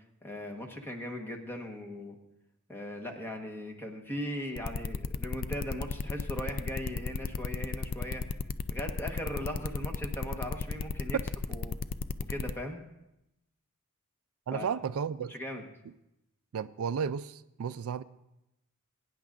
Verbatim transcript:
آه، الماتش كان جامد جدا و آه، لا يعني كان في يعني ريمونتادا، الماتش تحسه رايح جاي، هنا شويه هنا شويه لغايه اخر لحظه في الماتش، انت ما تعرفش مين ممكن يكسب و- وكده فاهم. انا فاهمك اهو، بس ماتش جامد. طب والله بص بص يا صاحبي،